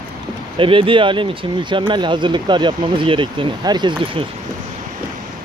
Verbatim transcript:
ebedi alem için mükemmel hazırlıklar yapmamız gerektiğini herkes düşünsün.